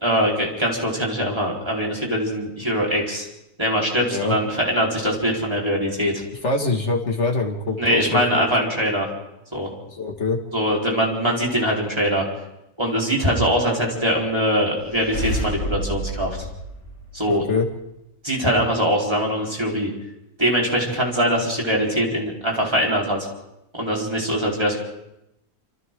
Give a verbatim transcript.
Aber ganz kurz kann ich einfach erwähnen, es gibt ja diesen Hero X, der immer schnipst ja. und dann verändert sich das Bild von der Realität. Ich weiß nicht, ich habe nicht weitergeguckt. Nee, ich meine einfach im Trailer. So, so okay. So, man, man sieht ihn halt im Trailer. Und es sieht halt so aus, als hätte der irgendeine Realitätsmanipulationskraft. So, okay. Sieht halt einfach so aus, sagen wir nur eine Theorie. Dementsprechend kann es sein, dass sich die Realität in, einfach verändert hat. Und dass es nicht so ist, als wäre es